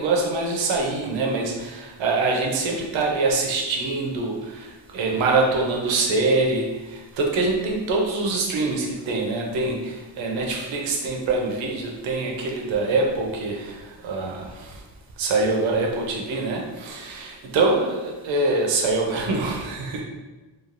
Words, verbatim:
gosta mais de sair, né? Mas a, a gente sempre está ali assistindo, é, maratonando série, tanto que a gente tem todos os streams que tem, né? Tem é, Netflix, tem Prime Video, tem aquele da Apple que uh, saiu agora, Apple T V, né? Então, é, saiu agora não.